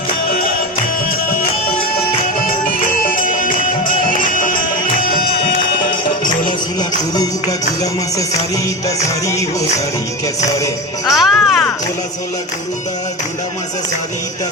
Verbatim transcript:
পড়াশোনা করুটা ঘুরা মাসে শাড়িটা শাড়ি ও শাড়ি কে সরে পড়াশোনা করুটা ঘুরা মাসে শাড়িটা